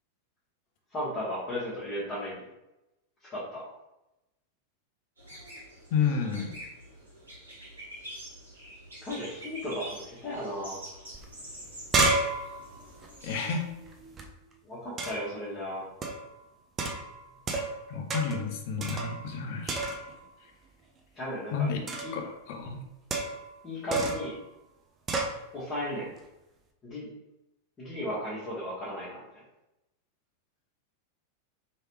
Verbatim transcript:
サンタがプレゼントを入れるために使った。うん。なんかヒントが下手やな。え分かったよ、それじゃあ。分かるようにすんのかな、じゃない。ダメだ、なんかいい感じに抑えんねん。ギリ、ギリ分かりそうで分からないな、みたいな。